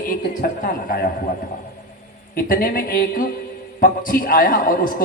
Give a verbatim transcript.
एक छत्ता लगाया हुआ था। इतने में एक पक्षी आया और उसको